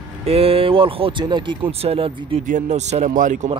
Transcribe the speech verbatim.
ايوا الخوت هنا كيكون سالا الفيديو ديالنا، والسلام عليكم.